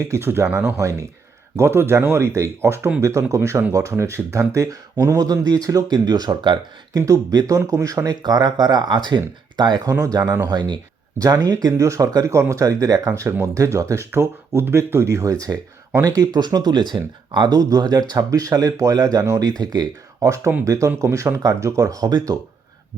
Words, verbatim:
কিছু জানানো হয়নি। গত জানুয়ারিতেই অষ্টম বেতন কমিশন গঠনের সিদ্ধান্তে অনুমোদন দিয়েছিল কেন্দ্রীয় সরকার, কিন্তু বেতন কমিশনে কারা কারা আছেন তা এখনও জানানো হয়নি। জানিয়ে কেন্দ্রীয় সরকারি কর্মচারীদের একাংশের মধ্যে যথেষ্ট উদ্বেগ তৈরি হয়েছে। অনেকেই প্রশ্ন তুলেছেন, আদৌ দু হাজার ছাব্বিশ সালের পয়লা জানুয়ারি থেকে অষ্টম বেতন কমিশন কার্যকর হবে তো?